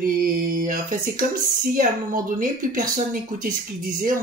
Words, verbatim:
Et enfin, c'est comme si à un moment donné, plus personne n'écoutait ce qu'il disait.